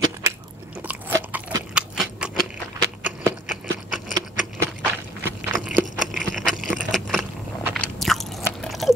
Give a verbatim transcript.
(no speech)